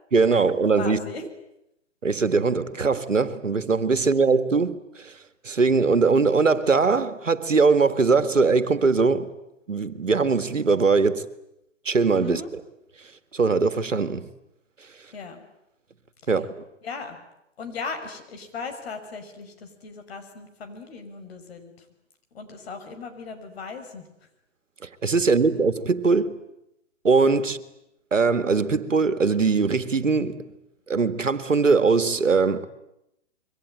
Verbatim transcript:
Genau. Und dann siehst quasi. ich so, der Hund hat Kraft, ne? Du bist noch ein bisschen mehr als du. Deswegen, und, und, und ab da hat sie auch immer auch gesagt, so, ey Kumpel, so, wir haben uns lieb, aber jetzt chill mal ein Mhm. bisschen. So, und hat auch verstanden. Ja. Ja. Ja. Und ja, ich, ich weiß tatsächlich, dass diese Rassen Familienhunde sind und es auch immer wieder beweisen. Es ist ja ein Mix aus Pitbull und, ähm, also Pitbull, also die richtigen ähm, Kampfhunde aus ähm,